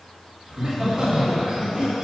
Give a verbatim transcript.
(no speech)